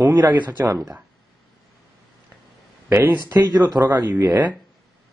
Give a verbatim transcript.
동일하게 설정합니다. 메인 스테이지로 돌아가기 위해